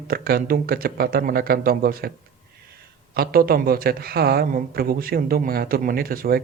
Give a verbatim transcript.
tergantung kecepatan menekan tombol set. Atau tombol set H berfungsi untuk mengatur menit sesuai